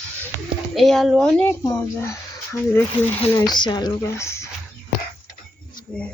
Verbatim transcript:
এই আলু অনেক মজা। দেখেন এখানে হচ্ছে আলু গাছ।